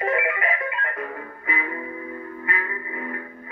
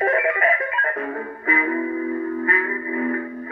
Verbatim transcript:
(no speech)